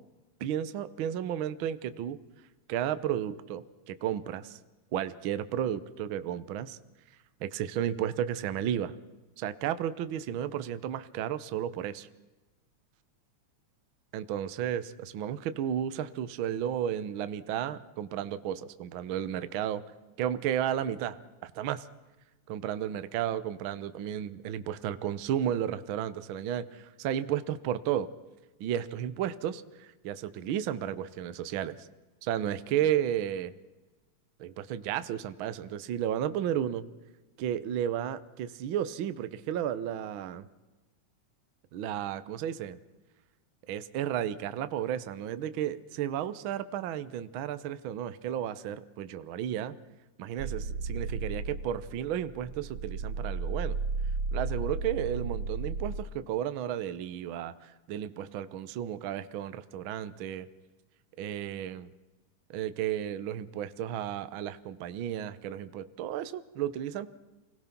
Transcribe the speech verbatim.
Piensa, piensa un momento en que tú, cada producto que compras, cualquier producto que compras, existe un impuesto que se llama el IVA. O sea, cada producto es diecinueve por ciento más caro solo por eso. Entonces, asumamos que tú usas tu sueldo en la mitad comprando cosas, comprando el mercado, que, que va a la mitad, hasta más. Comprando el mercado, comprando también el impuesto al consumo en los restaurantes, se le añade. O sea, hay impuestos por todo. Y estos impuestos ya se utilizan para cuestiones sociales. O sea, no es que los impuestos ya se usan para eso. Entonces, si le van a poner uno que le va, que sí o sí, porque es que la, la, la, ¿cómo se dice? Es erradicar la pobreza, no es de que se va a usar para intentar hacer esto, no, es que lo va a hacer, pues yo lo haría. Imagínense, s- significaría que por fin los impuestos se utilizan para algo bueno. Le aseguro que el montón de impuestos que cobran ahora del IVA, del impuesto al consumo cada vez que va a un restaurante, eh, eh, que los impuestos a, a las compañías, que los impuestos, todo eso lo utilizan